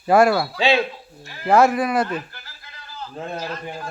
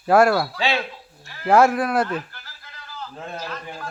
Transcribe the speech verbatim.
ಯಾರವ ಯಾರು